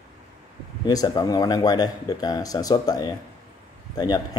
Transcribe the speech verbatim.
Những sản phẩm Ngọc Anh đang quay đây được uh, sản xuất tại tại Nhật.